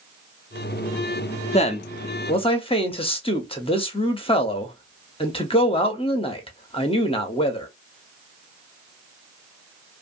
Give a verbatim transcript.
Then was I fain to stoop to this rude fellow, and to go out in the night I knew not whither.